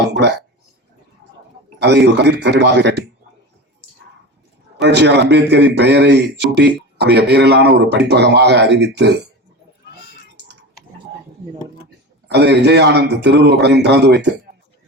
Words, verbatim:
கூட அதை ஒரு கதிர் கட்டிடமாக கட்டி புரட்சியாளர் அம்பேத்கரின் பெயரை சுட்டி அவருடைய பெயரிலான ஒரு படிப்பகமாக அறிவித்து அதனை விஜயானந்த் திருவுருவப்படையும் திறந்து வைத்து